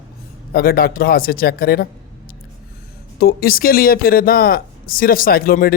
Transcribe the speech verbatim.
अगर डॉक्टर हाथ से चेक करे ना। तो इसके लिए फिर ना सिर्फ साइक्लोमिड